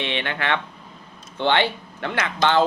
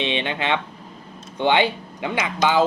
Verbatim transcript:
นะครับสวยน้ำหนักเบา